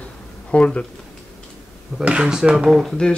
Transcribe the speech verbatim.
hold it. What I can say about this,